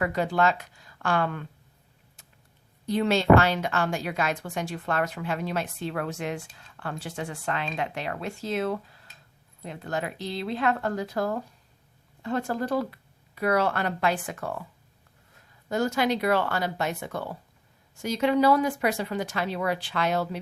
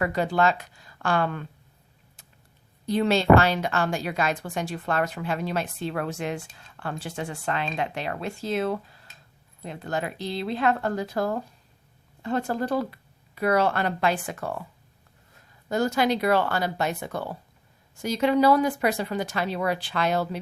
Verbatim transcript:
for good luck. Um, you may find um, that your guides will send you flowers from heaven. You might see roses um, just as a sign that they are with you. We have the letter E. We have a little, oh, it's a little girl on a bicycle. Little tiny girl on a bicycle. So you could have known this person from the time you were a child, maybe